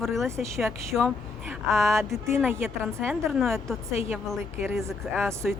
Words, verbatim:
говорилося, що якщо а, дитина є трансгендерною, то це є великий ризик а, суїциду.